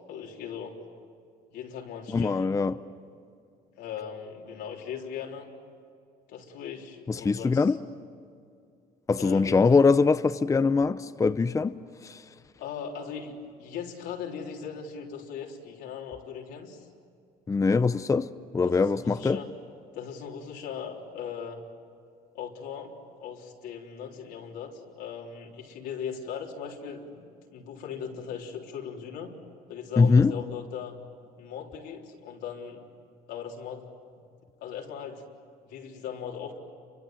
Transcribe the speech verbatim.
Also ich gehe so jeden Tag mal ins Normal, Gym. ja. Ähm, genau, ich lese gerne. Das tue ich. Was Und liest du gerne? sonst, Hast du so ein ähm, Genre oder sowas, was du gerne magst bei Büchern? äh, also j- jetzt gerade lese ich sehr, sehr viel Dostojewski. Keine Ahnung, ob du den kennst. Nee, was ist das? Oder Das wer, ist ein was macht der? russischer, das ist ein russischer äh, Autor aus dem neunzehnten. Jahrhundert. Ähm, ich lese jetzt gerade zum Beispiel ein Buch von ihm, das, das heißt Sch- Schuld und Sühne. Da geht es darum, dass der Mhm. Hauptcharakter einen Mord begeht und dann, aber das Mord, also erstmal halt, wie sich dieser Mord aufklärt.